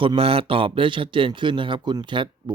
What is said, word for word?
คนมาตอบได้ชัดเจนขึ้นนะครับคุณแคท